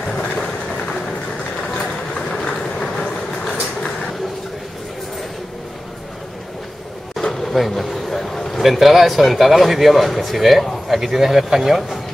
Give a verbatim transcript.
Venga. De entrada eso, de entrada los idiomas, que si ves, aquí tienes el español.